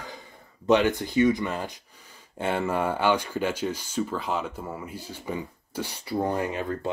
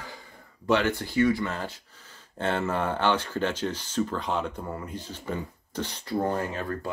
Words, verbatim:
but it's a huge match. And uh, Alex Krejci is super hot at the moment. He's just been destroying everybody.